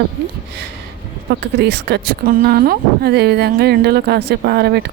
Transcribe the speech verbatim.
పక్కకు తీసుకొచ్చుకున్నాను. అదేవిధంగా ఎండలో కాసేపు ఆరబెట్టుకు